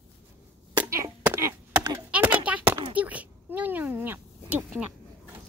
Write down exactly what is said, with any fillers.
Em này cả. No no no.